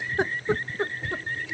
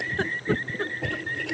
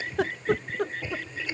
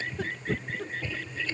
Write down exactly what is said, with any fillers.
(no speech)